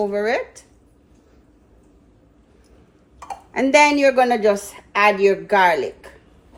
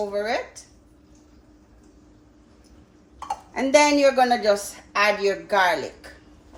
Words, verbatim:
over it. And then you're gonna just add your garlic.